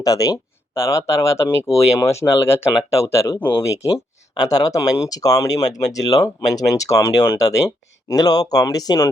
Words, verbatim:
ఉంటది. తర్వాత తర్వాత మీకు ఎమోషనల్‌గా కనెక్ట్ అవుతారు మూవీకి. ఆ తర్వాత మంచి కామెడీ మధ్య మధ్యలో మంచి మంచి కామెడీ ఉంటది. ఇందులో కామెడీ సీన్ ఉం